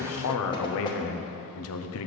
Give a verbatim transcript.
horror awakening until he could